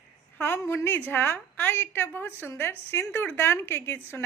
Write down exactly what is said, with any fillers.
हम मुन्नी झा आई एक बहुत सुंदर सिंदूरदान के गीत सुना।